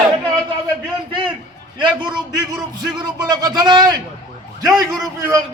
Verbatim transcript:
এটা হতে হবে বিএনপির এ group B group C group বলে কথা নাই, যেই গ্রুপই হোক